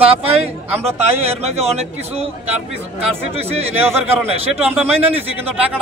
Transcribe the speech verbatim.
তা পাই আমরা, তাই এর মাঝে অনেক কিছু কারপিস কারসিট হয়েছে লেওয়াফের কারণে, সেটা আমরা মাইনা নিছি, কিন্তু টাকা